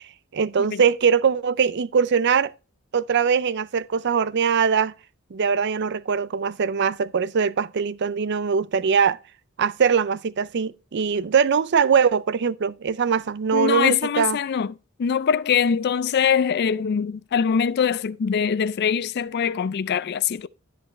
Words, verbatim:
Ok. Entonces quiero como que incursionar otra vez en hacer cosas horneadas. De verdad ya no recuerdo cómo hacer masa, por eso del pastelito andino me gustaría hacer la masita así. Y entonces no usa huevo, por ejemplo, esa masa, no, no No, esa masa necesita. no. No, porque entonces eh, al momento de, fr- de, de freír se puede complicar la situación.